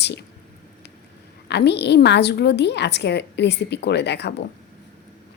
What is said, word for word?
দেখাচ্ছি। আমি এই মাছগুলো দিয়ে আজকে রেসিপি করে দেখাবো।